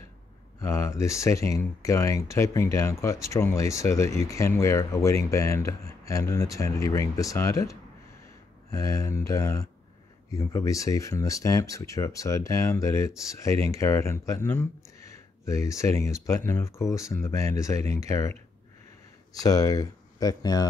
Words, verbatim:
uh, this setting going tapering down quite strongly so that you can wear a wedding band and an eternity ring beside it. And uh, you can probably see from the stamps, which are upside down, that it's eighteen karat and platinum. The setting is platinum, of course, and the band is eighteen karat. So back now